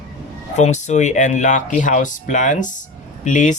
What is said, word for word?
Feng Shui and Lucky House Plans, please